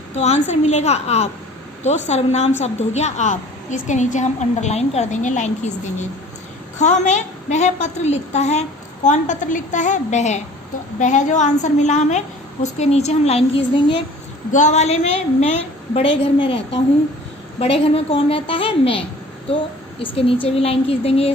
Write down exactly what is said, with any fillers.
तो आंसर मिलेगा आप। तो सर्वनाम शब्द हो गया आप। इसके नीचे हम अंडरलाइन कर देंगे, लाइन खींच देंगे। ख में वह पत्र लिखता है। कौन पत्र लिखता है? वह। तो वह जो आंसर मिला हमें, उसके नीचे हम लाइन खींच देंगे। ग वाले में मैं बड़े घर में रहता हूँ। बड़े घर में कौन रहता है? मैं। तो इसके नीचे भी लाइन खींच देंगे।